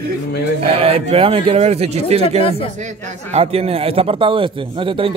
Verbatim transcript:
Eh, espérame, quiero ver ese chistín. Ah, tiene, está apartado este, no es de treinta.